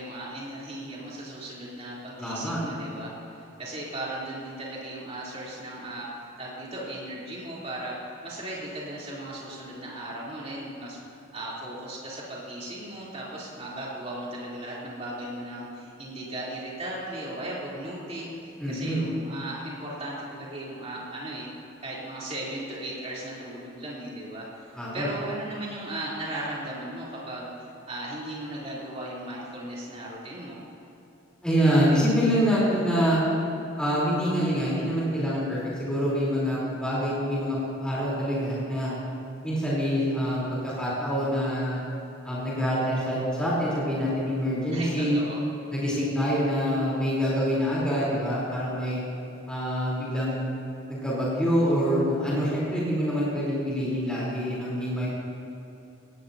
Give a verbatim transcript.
Kumain nahihiya mo sa susunod na pagtiis mo, 'di ba? Kasi parang dun din talaga yung, ah, source ng, ah, tawag dito, energy mo para mas ready ka din sa mga susunod na araw mo na yun mas, ah, focus ka sa paggising mo tapos magagawa mo talaga lahat ng bagay mo ng hindi ka iritable o kaya bugnutin. Kasi Mm. yung, ah, importante talaga yung, ah, ano, eh, kahit mga seven to eight hours na tulog lang, eh, 'di ba? Tama. Pero ano naman yung, ah, nararamdaman mo kapag, ah, hindi mo nagagawa yung mindfulness na routine mo? Ayan, isipin lang natin na, um, hindi ngayon nga, hindi naman kailangan perfect. Siguro may mga bagay may mga araw talaga na minsan may, um, pagkakataon na, um, nag-a-attention sa'tin, sabihin natin Ay, emergency, totoo. nagising tayo na may gagawin na agad, 'di ba? Parang may, ah, biglang nagkabagyo or kung ano, siyempre di mo naman puwedeng piliin lagi na maging mind